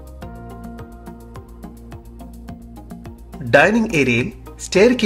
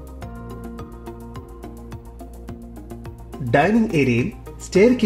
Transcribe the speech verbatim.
dining ഏരിയയിൽ stair